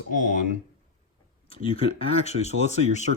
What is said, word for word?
on, you can actually, so let's say you're searching